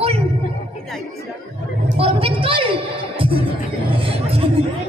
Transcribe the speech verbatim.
والبتكل